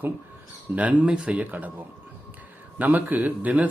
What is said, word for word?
நன்மை செய்ய கடவோம். நமக்கு தின